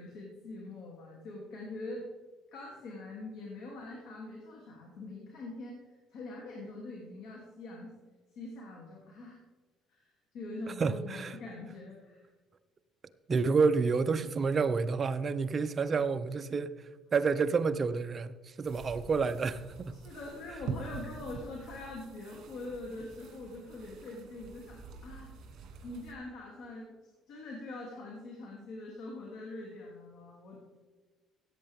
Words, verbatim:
有些寂寞吧，就感觉刚醒来也没玩啥，没做啥，怎么一看天才两点多就已经要夕阳西下了，就啊，就有一种噩梦的感觉。你如果旅游都是这么认为的话，那你可以想想我们这些待在这这么久的人是怎么熬过来的。是的，所以我朋友跟我说他要结婚了的时候，我就特别震惊，我就想啊，你既然打算真的就要长期长期的生活在瑞典了吗？我